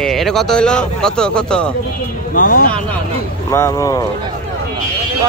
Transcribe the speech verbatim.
এটা কত হলো? কত কত মামু? মামু